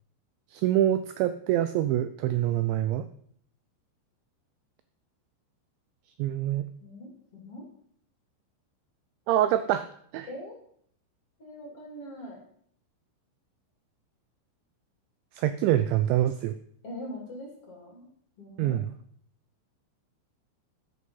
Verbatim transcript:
紐を使って遊ぶ鳥の名前は？紐。あ、わかった。ええ、わかんない。さっきのより簡単ですよ。えー、本当ですか？うん。